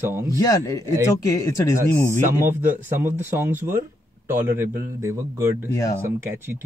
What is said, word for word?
songs. Yeah, it's I, okay. It's a Disney uh, movie. Some it, of the some of the songs were tolerable. They were good. Yeah. Some catchy tunes.